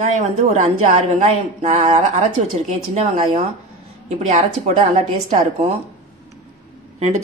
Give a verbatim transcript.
வெங்காயம் வந்து ஒரு அஞ்சு ஆறு வெங்காயம் நான் அரைச்சி வச்சிருக்கேன். சின்ன வெங்காயம் இப்படி அரைச்சி போட்டால் நல்லா டேஸ்ட்டாக இருக்கும். ரெண்டு